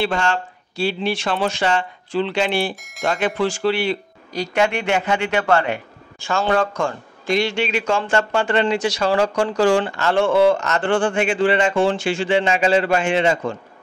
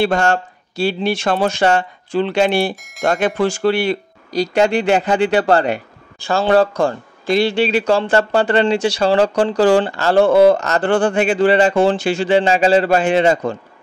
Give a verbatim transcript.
ভাব, কিডনির সমস্যা, চুলকানি, ত্বকে ফুসকুড়ি ইত্যাদি দেখা দিতে পারে। সংরক্ষণ: তিরিশ ডিগ্রি কম তাপমাত্রার নিচে সংরক্ষণ করুন। আলো ও আর্দ্রতা থেকে দূরে রাখুন। শিশুদের নাগালের বাইরে রাখুন।